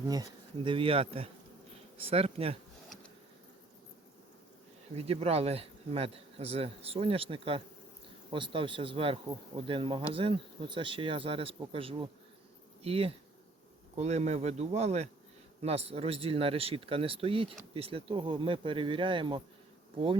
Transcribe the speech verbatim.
дев'яте серпня. Відібрали мед з соняшника. Остався зверху один магазин, ну це ще я зараз покажу. І коли ми видували, у нас роздільна решітка не стоїть, після того ми перевіряємо повністю.